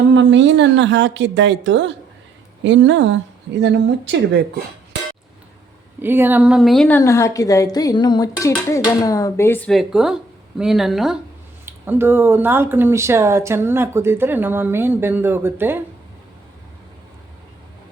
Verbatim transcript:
ನಮ್ಮ ಮೀನನ್ನು ಹಾಕಿದ್ದಾಯಿತು. ಇನ್ನು ಇದನ್ನು ಮುಚ್ಚಿಡಬೇಕು. ಈಗ ನಮ್ಮ ಮೀನನ್ನು ಹಾಕಿದ್ದಾಯಿತು. ಇನ್ನು ಮುಚ್ಚಿಟ್ಟು ಇದನ್ನು ಬೇಯಿಸಬೇಕು. ಮೀನನ್ನು ಒಂದು ನಾಲ್ಕು ನಿಮಿಷ ಚೆನ್ನಾಗಿ ಕುದಿದರೆ ನಮ್ಮ ಮೀನು ಬೆಂದು ಹೋಗುತ್ತೆ.